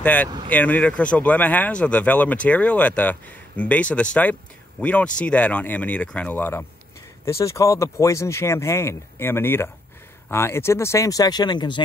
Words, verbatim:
that Amanita cristoblemma has, or the velar material at the base of the stipe. We don't see that on Amanita crenulata. This is called the poison champagne Amanita. Uh, it's in the same section and contains